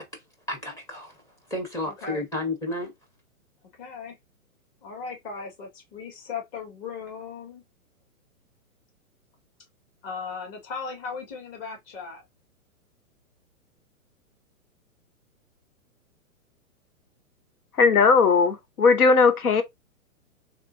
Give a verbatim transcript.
I gotta go. Thanks a lot okay. for your time tonight. Okay. All right, guys, let's reset the room. Uh, Natalie, how are we doing in the back chat? Hello. We're doing okay.